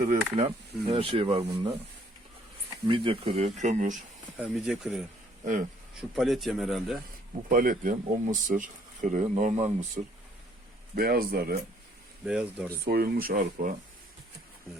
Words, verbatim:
Kırığı falan hmm. her şey var bunda. Midye kırığı, kömür. Ha, midye kırığı. Evet. Şu palet yem herhalde. Bu palet yem, o mısır kırığı, normal mısır. Beyaz darı. Beyaz darı. Soyulmuş arpa. Evet.